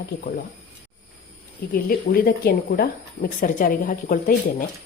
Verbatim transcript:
ಹಾಕಿಕೊಳ್ಳುವ. ಈಗ ಇಲ್ಲಿ ಉಳಿದಕ್ಕಿಯನ್ನು ಕೂಡ ಮಿಕ್ಸರ್ ಜಾರಿಗೆ ಹಾಕಿಕೊಳ್ತಾ ಇದ್ದೇನೆ.